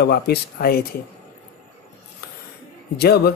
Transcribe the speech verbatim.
वापस आए थे। जब